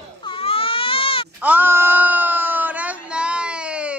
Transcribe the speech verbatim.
Oh, that's nice.